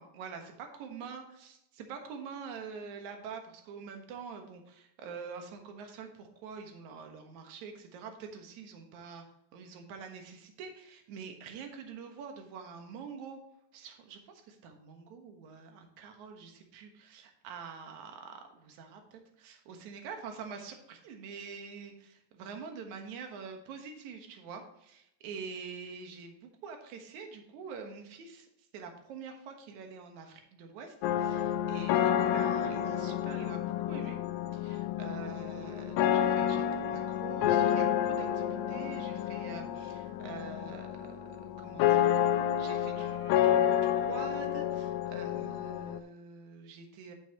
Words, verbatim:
Voilà, c'est pas commun, c'est pas commun euh, là-bas parce qu'en même temps, euh, bon, euh, un centre commercial, pourquoi ils ont leur, leur marché, et cetera. Peut-être aussi ils ont pas, ils ont pas la nécessité, mais rien que de le voir, de voir un mango, je je pense que c'est un mango ou euh, un carole, je sais plus, à ou aux Arabes peut-être, au Sénégal. Enfin, ça m'a surprise, mais vraiment de manière euh, positive, tu vois. Et j'ai beaucoup apprécié. Du coup, euh, mon fils, c'était la première fois qu'il allait en Afrique de l'Ouest et il a, il a super, il a beaucoup aimé. Euh, donc j'ai fait, j'ai été au Lac Rose. Il y a beaucoup d'activités. J'ai fait, euh, euh, comment dire, j'ai fait du, du, du quad. Euh, j'ai été